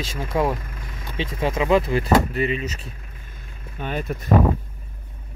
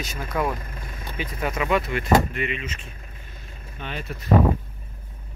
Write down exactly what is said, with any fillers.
накала. Эти-то отрабатывают две релюшки, а этот